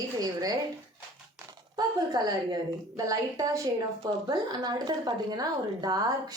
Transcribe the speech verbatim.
favorite purple color earring. The lighter shade of purple and அடுத்தது பாத்தீங்கன்னா ஒரு dark